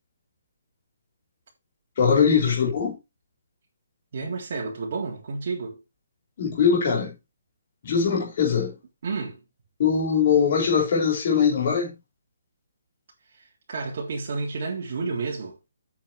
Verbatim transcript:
Fala, Vinícius, tudo bom? E aí, Marcelo, tudo bom? E contigo? Tranquilo, cara. Diz uma coisa, Hum, tu não vai tirar férias esse ano aí, não vai? cara, eu tô pensando em tirar em julho mesmo.